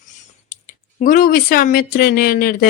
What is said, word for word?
गुरु विश्वामित्र ने निर्देश